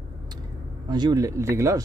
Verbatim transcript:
غنجيو للريكلاج